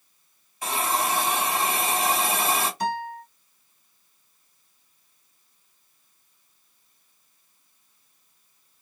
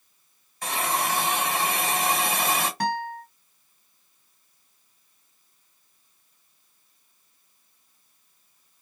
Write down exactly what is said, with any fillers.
(no speech)